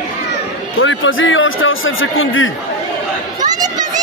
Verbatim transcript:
To li pazi, ošte osem sekundi.